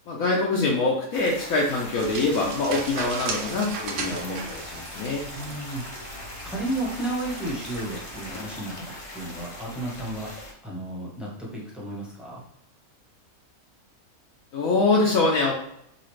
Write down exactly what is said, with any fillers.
まあ、外国人も多くて近い環境で言えば、まあ、沖縄なのかなっていうふうに思ったりしますね。仮に沖縄移住しようよっていう話になったっていうのは、アートナさんはあの納得いくと思いますか？どうでしょうね。